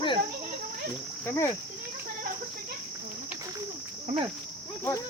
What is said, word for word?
Come here. Come here. Come here. What?